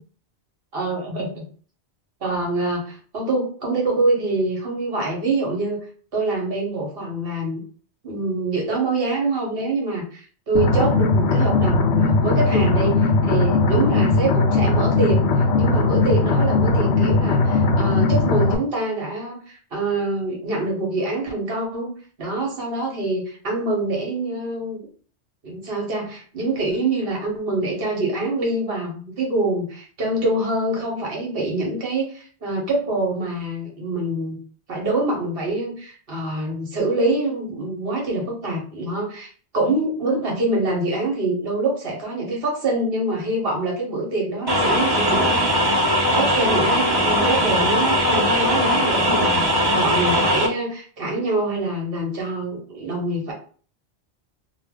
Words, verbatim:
Ờ. Còn, ờ, công tu công ty của tôi thì không như vậy. Ví dụ như tôi làm bên bộ phận làm, ừm, dự toán báo giá, đúng không? Nếu như mà tôi chốt được một cái hợp đồng với khách hàng đi, thì đúng là sếp cũng sẽ mở tiền, nhưng mà mở tiền đó là mở tiền kiểu là, ờ, chúc mừng chúng ta đã, ờ, nhận được một dự án thành công. Đó, sau đó thì ăn mừng để, ơ, sao cha, giống kiểu giống như là ăn mừng để cho dự án đi vào cái guồng trơn tru hơn, không phải bị những cái, ờ, trouble mà mình phải đối mặt, mình phải, ờ, xử lý quá chi là phức tạp đó. Cũng đúng là khi mình làm dự án thì đôi lúc sẽ có những cái phát sinh, nhưng mà hy vọng là cái bữa tiệc đó nó sẽ chỉ bớt đi những cái trouble nó không có quá đáng để mà mọi người phải cãi nhau hay là làm cho đồng nghiệp phải